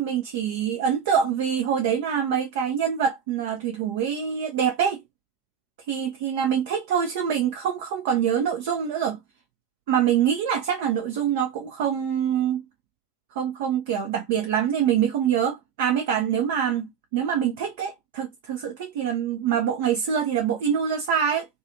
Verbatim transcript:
Mình chỉ ấn tượng vì hồi đấy là mấy cái nhân vật à, thủy thủ ấy đẹp ấy. Thì thì là mình thích thôi chứ mình không không còn nhớ nội dung nữa rồi. Mà mình nghĩ là chắc là nội dung nó cũng không không không kiểu đặc biệt lắm nên mình mới không nhớ. À mấy cả nếu mà nếu mà mình thích ấy, thực thực sự thích thì là mà bộ ngày xưa thì là bộ Inuyasha ấy.